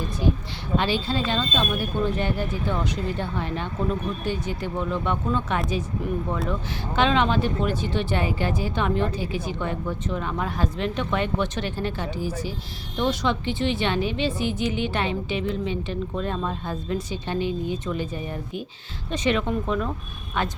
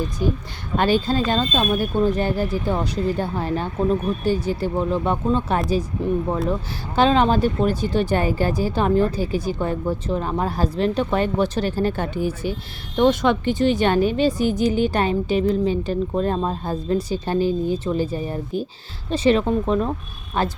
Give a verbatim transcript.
আর এখানে জানো তো আমাদের কোনো জায়গায় যেতে অসুবিধা হয় না, কোনো ঘুরতে যেতে বলো বা কোনো কাজে বলো, কারণ আমাদের পরিচিত জায়গা, যেহেতু আমিও থেকেছি কয়েক বছর, আমার হাজব্যান্ডও কয়েক বছর এখানে কাটিয়েছে, তো ও সব কিছুই জানে। বেশ ইজিলি টাইম টেবিল মেনটেন করে আমার হাজব্যান্ড সেখানে নিয়ে চলে যায় আর কি। তো সেরকম কোনো আজ